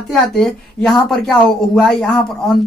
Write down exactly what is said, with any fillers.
आते आते यहाँ पर क्या हुआ है, यहाँ पर